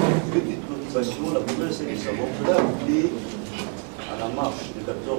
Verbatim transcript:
petite motivation, la promesse est de savoir cela, et à la marche des quatorze